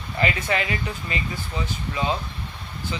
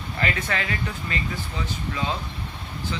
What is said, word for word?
I decided to make this first vlog so